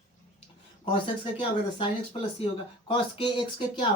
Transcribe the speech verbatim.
cos x का क्या होगा, sin x प्लस c होगा, cos k x का क्या